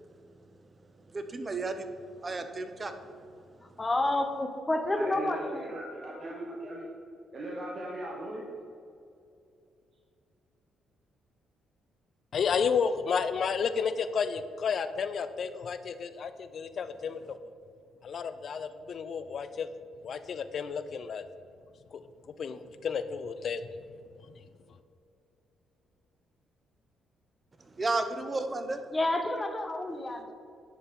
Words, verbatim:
Ve tu mayari aya temcha. Oh, kufuatilia kunaomba. Ai ai wo ma ma looking at your coi coi attempt ya take watch it I check the check attempt. A lot of the other people who watch it watch it attempt looking like cooking can I do take. Yeah, good work, man. Yeah, I think I don't only